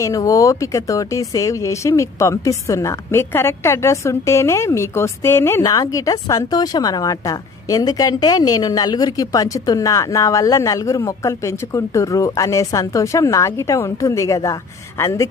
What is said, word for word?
నేను ఓపికతోటి సేవ్ చేసి మీకు పంపిస్తున్నా. మీకు కరెక్ట్ అడ్రస్ ఉంటేనే మీకు వస్తేనే నాకు గిట సంతోషం అన్నమాట. ఎందుకంటే నేను నలుగురికి పంచుతున్నా, నా వల్ల నలుగురు మొక్కలు పెంచుకుంటుర్రు అనే సంతోషం నా గిట ఉంటుంది కదా. అందుకే